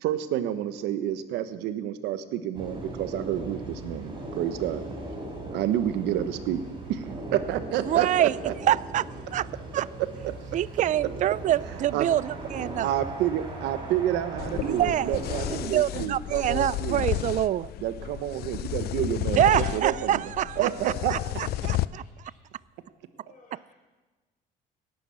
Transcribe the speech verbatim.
First thing I want to say is, Pastor Jay, you're going to start speaking more because I heard Ruth this morning. Praise God. I knew we can get her to speak. Right. She came through to, to build her hand up. I figured, I figured out how to do yeah, that. Yeah, building her hand up. Here. Praise the Lord. Now come on here. You got to build your man. Yeah.